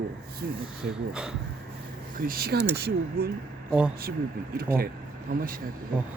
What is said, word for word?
스무 되고 그 시간은 십오 분, 어. 십오 분 이렇게 어. 한 번씩 할 거고. 어.